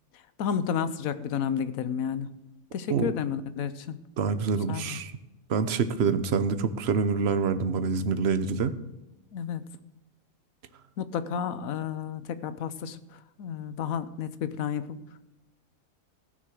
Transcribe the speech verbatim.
Daha muhtemelen sıcak bir dönemde giderim yani. Teşekkür O ederim öneriler için. daha güzel Güzel. olur. Ben teşekkür ederim. Sen de çok güzel öneriler verdin bana İzmir'le ilgili. Evet. Mutlaka e, tekrar paslaşıp e, daha net bir plan yapıp